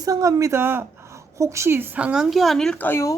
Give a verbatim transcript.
이상합니다. 혹시 상한 게 아닐까요?